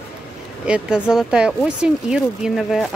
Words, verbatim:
Это «Золотая осень» и «Рубиновая